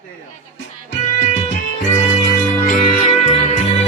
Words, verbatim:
Yeah.